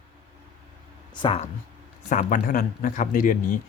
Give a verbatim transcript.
สาม สามวันเท่านั้นนะครับในเดือนนี้